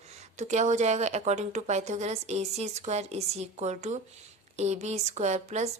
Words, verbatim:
तो क्या हो जाएगा, according to Pythagoras A C square is equal to A B square plus